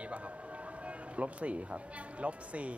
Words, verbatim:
ป่ะครับลบสี่ครับลบสี่